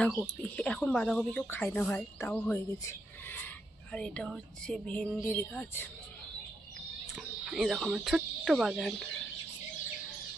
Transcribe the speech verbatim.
বাঁধাকপি, এখন বাঁধাকপি কেউ খায় না ভাই, তাও হয়ে গেছে। আর এটা হচ্ছে ভেন্ডির গাছ, এরকম ছোট্ট বাগান।